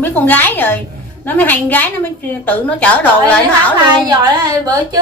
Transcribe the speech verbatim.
biết con gái rồi nó mới hay con gái nó mới tự nó chở đồ rồi nó ở luôn rồi bữa trước